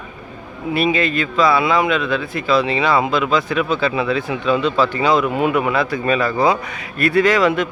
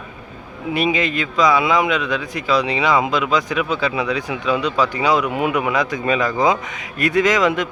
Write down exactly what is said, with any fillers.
நீங்கள் இப்போ அண்ணாமலையார் தரிசிக்க வந்தீங்கன்னா ஐம்பது ரூபாய் சிறப்பு கட்டண தரிசனத்தில் வந்து பார்த்திங்கன்னா ஒரு மூன்று மணி நேரத்துக்கு மேலே ஆகும். இதுவே வந்து